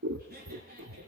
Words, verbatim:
(no speech)